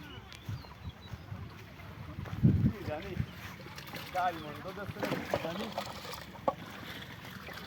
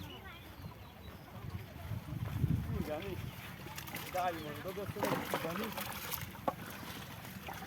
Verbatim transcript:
জানি গাড়ি মন্দ দেখতে জানি